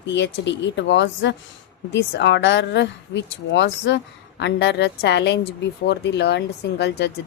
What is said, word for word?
PhD. It was this order which was under a challenge before the learned single judge.